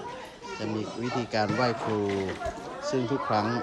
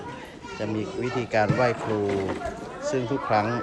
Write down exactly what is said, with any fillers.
จะมีวิธีการไหว้ครูซึ่งทุกครั้ง